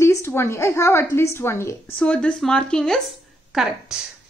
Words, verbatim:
least one A. I have at least one A. So this marking is correct.